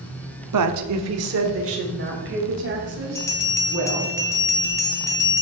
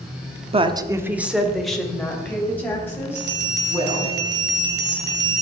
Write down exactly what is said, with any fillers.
But if he said they should not pay the taxes, well,